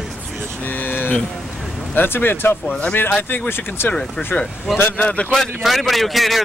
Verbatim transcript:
Yeah. That's gonna be a tough one. I mean, I think we should consider it for sure. Well, the, the, the question for anybody who can't hear.